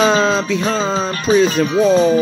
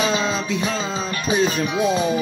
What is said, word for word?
behind prison walls.